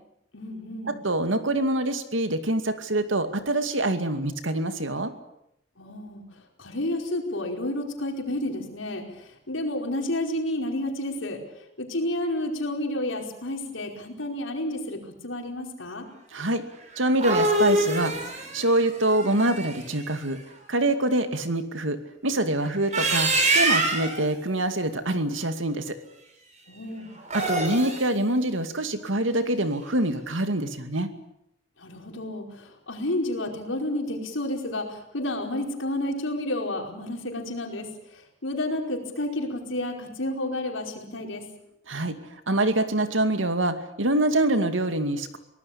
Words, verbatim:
あと、残り物レシピで検索すると新しいアイデアも見つかりますよ。ああ、カレーやスープはいろいろ使えて便利ですね。でも同じ味になりがちです。うちにある調味料やスパイスで簡単にアレンジするコツはありますか？はい。調味料やスパイスは、醤油とごま油で中華風、カレー粉でエスニック風、味噌で和風とか、テーマを決めて組み合わせるとアレンジしやすいんです。おー、あと、ニンニクやレモン汁を少し加えるだけでも風味が変わるんですよね。なるほど。アレンジは手軽にできそうですが、普段あまり使わない調味料は余らせがちなんです。無駄なく使い切るコツや活用法があれば知りたいです。はい。余りがちな調味料はいろんなジャンルの料理にす